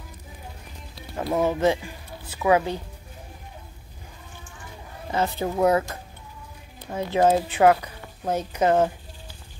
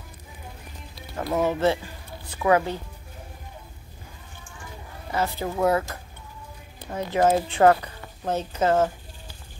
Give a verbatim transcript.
a little bit scrubby. After work, I drive truck like uh,